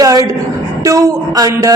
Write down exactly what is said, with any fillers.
two under